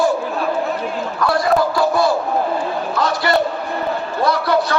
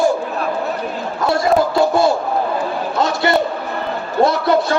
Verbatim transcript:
বক্তব্য আজকে ওয়াকফ